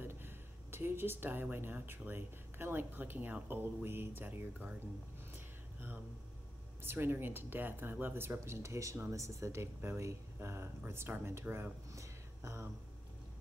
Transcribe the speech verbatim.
to just die away naturally, kind of like plucking out old weeds out of your garden. Um, surrendering into death, and I love this representation on this is the David Bowie uh, or the Starman Tarot. Um,